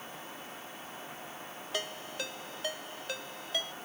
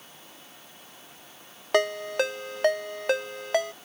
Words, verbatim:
(no speech)